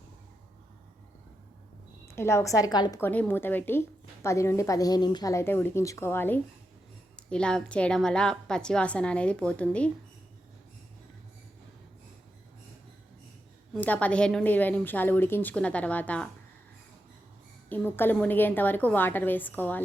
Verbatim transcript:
ఇలా ఒకసారి కలుపుకొని మూత పెట్టి పది నుండి పదిహేను నిమిషాలు అయితే ఉడికించుకోవాలి. ఇలా చేయడం వల్ల పచ్చివాసన అనేది పోతుంది. ఇంకా పదిహేను నుండి ఇరవై నిమిషాలు ఉడికించుకున్న తర్వాత ఈ ముక్కలు మునిగేంత వరకు వాటర్ వేసుకోవాలి.